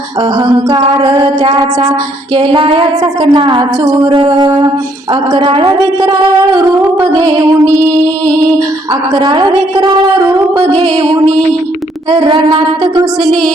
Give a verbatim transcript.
अहंकार त्याचा केलाय चकनाचूर, अकराळ विकराळ रूप घेऊनी, अकराळ विकराळ रूप घेऊनी रणात घुसली